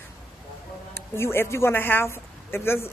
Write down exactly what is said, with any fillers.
You, if you're gonna have, if there's